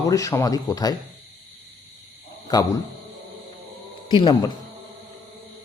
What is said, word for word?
বাবরের সমাধি কোথায়? কাবুল। তিন নম্বর,